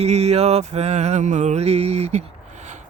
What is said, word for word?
We are family.